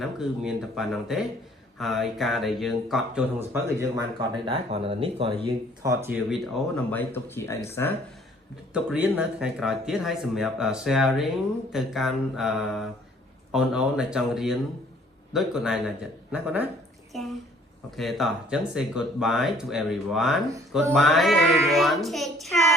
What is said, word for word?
nắm cứ miền tập bản năng thế hai ca để dương cọt trôn không sắp thì dương man cọt đây đá còn là nít còn là dương thọ chiều video nằm bay tục chỉ ảnh sáng tục riêng nữa ngày cõi tiết hay sầm đẹp sharing từ can on on là trong riêng đối con này là nát con á ok tỏ chấm say goodbye to everyone goodbye everyone